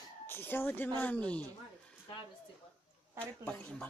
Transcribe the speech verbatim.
Si Saudi, Mami. Pakai